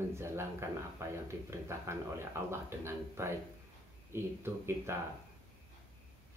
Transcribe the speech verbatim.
menjalankan apa yang diperintahkan oleh Allah dengan baik, itu kita